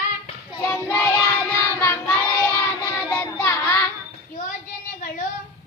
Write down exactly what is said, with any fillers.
ಚಂದ್ರಯಾನ ಮಂಗಳಯಾನದಂತಹ ಯೋಜನೆಗಳು